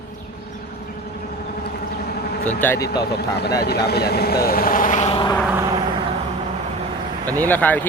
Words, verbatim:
สนใจติดต่อสอบถามมาได้ที่ร้านประหยัดเซ็นเตอร์ตอนนี้ราคาอยู่ที่